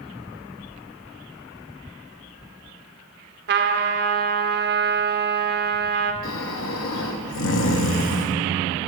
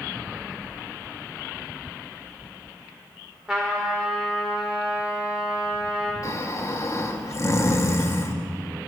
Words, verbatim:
(no speech)